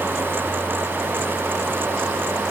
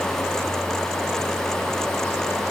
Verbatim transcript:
(no speech)